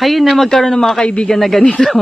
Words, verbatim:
Kayo na magkaroon ng mga kaibigan na ganito.